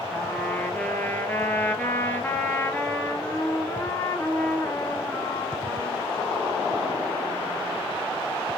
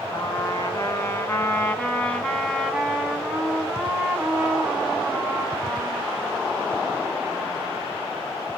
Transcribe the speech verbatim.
(no speech)